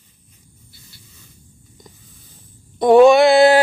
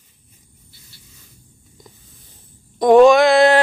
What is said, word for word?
Ôi